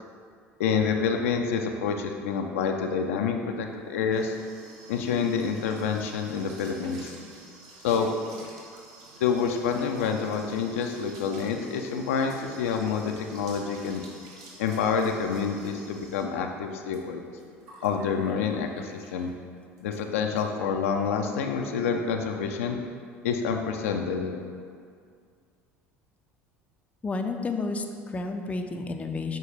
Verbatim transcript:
In the Philippines, this approach is being applied to dynamic protected areas, ensuring the intervention in the Philippines. So, to respond to environmental changes, local needs, it's empowering to see how modern technology can empower the communities to become active stewards of their marine ecosystem. The potential for long-lasting resilient conservation is unprecedented. One of the most groundbreaking innovations